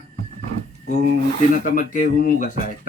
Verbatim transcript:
Kung tinatamad kayo humugas ay